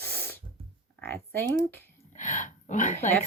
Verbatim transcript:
I think we like have